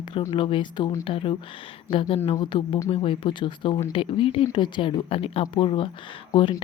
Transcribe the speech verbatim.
బ్యాక్గ్రౌండ్లో వేస్తూ ఉంటారు. గగన్ నవ్వుతూ భూమి వైపు చూస్తూ ఉంటే వీడేంటి వచ్చాడు అని అపూర్వ గోరింట